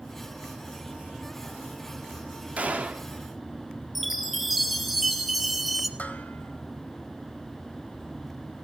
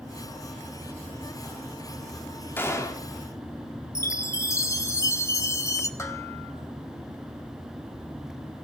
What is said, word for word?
(no speech)